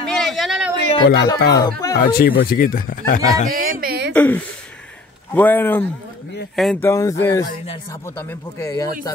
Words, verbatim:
Mire, yo no le voy a por la tabla. Ah, chivo, chiquita. Bueno, entonces. El sapo también porque ya está.